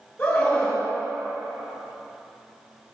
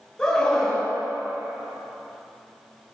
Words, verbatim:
(no speech)